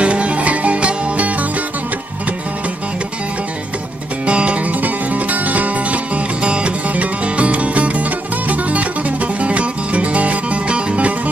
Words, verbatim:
(no speech)